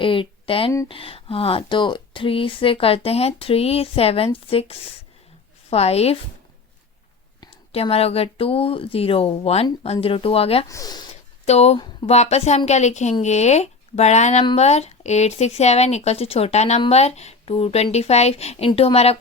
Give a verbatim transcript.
Eight ten, हाँ तो three से करते हैं, थ्री सेवन सिक्स फाइव, तो हमारा हो गया to zero one, one zero two आ गया। तो वापस हम क्या लिखेंगे, बड़ा number eight six seven equal to छोटा number two twenty five into हमारा